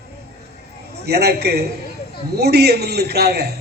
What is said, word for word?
எனக்கு மூடிய மில்லுக்காக